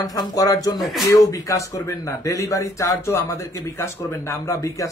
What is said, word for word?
confirm করার জন্য কেউ বিকাশ করবেন না, ডেলিভারি চার্জও আমাদেরকে বিকাশ করবেন না, আমরা বিকাশ